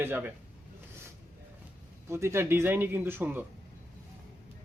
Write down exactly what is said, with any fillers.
যাবে। প্রতিটা ডিজাইনই কিন্তু সুন্দর।